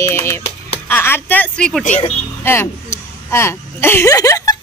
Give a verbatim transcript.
അടുത്ത ശ്രീകുട്ടി. ആ